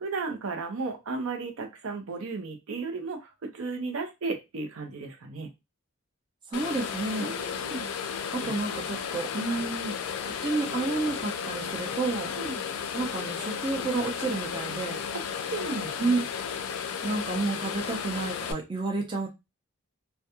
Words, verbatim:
普段からもあんまりたくさんボリューミーっていうよりも、普通に出してっていう感じですかね。そうですね。うん。あとなんかちょっと、うーん、口に合わなかったりすると、うん。なんかね、食欲が落ちるみたいで、あ、そうなんですうん、ね。なんかもう食べたくないとか言われちゃう